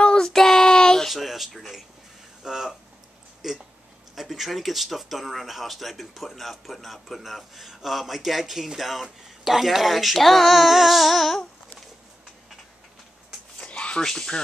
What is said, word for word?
Girls' Day. That's yesterday. Uh, it. I've been trying to get stuff done around the house that I've been putting off, putting off, putting off. Uh, my dad came down. My dun, dad dun, actually dun. got me this. First appearance.